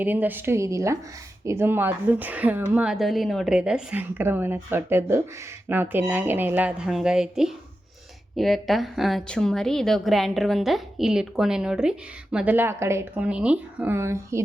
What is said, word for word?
ನೀರಿಂದಷ್ಟು ಇದಿಲ್ಲ. ಇದು ಮೊದಲು ಮಾದಲಿ ನೋಡ್ರಿ, ಇದು ಸಂಕ್ರಮಣ ಕೊಟ್ಟದ್ದು, ನಾವು ತಿನ್ನಂಗೇನೆ ಇಲ್ಲ, ಅದು ಹಂಗೆ ಐತಿ. ಇವತ್ತ ಚುಮ್ಮರಿ ಇದು ಗ್ರ್ಯಾಂಡ್ರ್ ಒಂದು ಇಲ್ಲಿ ಇಟ್ಕೊಂಡೆ ನೋಡ್ರಿ, ಮೊದಲ ಆ ಕಡೆ ಇಟ್ಕೊಂಡೀನಿ.